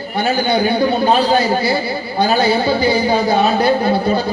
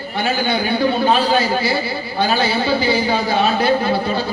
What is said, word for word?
அதனால ரெண்டு மூணு நாள் தான் இருக்கு. அதனால எண்பத்தி ஐந்தாவது ஆண்டு நம்ம தொடக்க